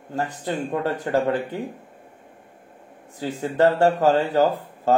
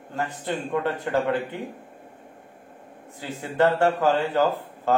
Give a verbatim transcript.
next ఇంకోటి వచ్చేటప్పటికి Shri Siddhartha college of